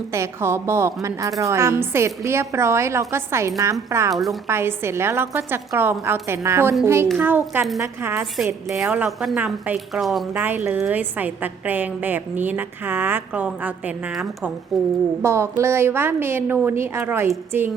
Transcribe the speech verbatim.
แต่ขอบอกมันอร่อยทำเสร็จเรียบร้อยเราก็ใส่น้ำเปล่าลงไปเสร็จแล้วเราก็จะกรองเอาแต่น้ำคนให้เข้ากันนะคะเสร็จแล้วเราก็นำไปกรองได้เลยใส่ตะแกรงแบบนี้นะคะกรองเอาแต่น้ำของปูบอกเลยว่าเมนูนี้อร่อยจริง